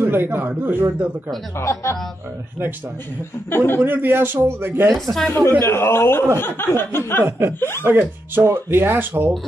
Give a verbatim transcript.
Too late now because you're dealt the card. Right, next time. When, when you're the asshole again. This time over. No. Okay, so the asshole.